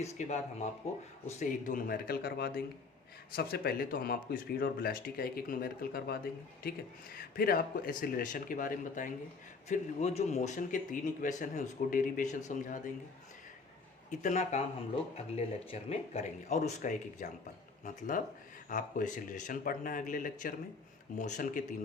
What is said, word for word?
इसके बाद हम आपको उससे एक दो न्यूमेरिकल करवा देंगे। सबसे पहले तो हम आपको स्पीड और वेलोसिटी का एक एक न्यूमेरिकल करवा देंगे, ठीक है। फिर आपको एक्सेलरेशन के बारे में बताएंगे, फिर वो जो मोशन के तीन इक्वेशन है उसको डेरिवेशन समझा देंगे। इतना काम हम लोग अगले लेक्चर में करेंगे और उसका एक एग्जाम्पल, मतलब आपको एक्सेलरेशन पढ़ना है अगले लेक्चर में, मोशन के तीन